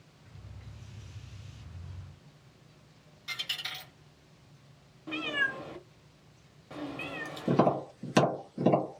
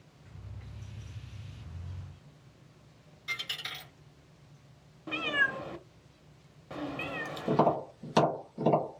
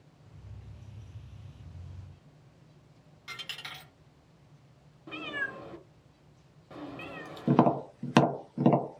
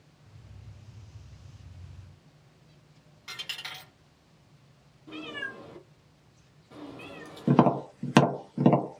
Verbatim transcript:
(no speech)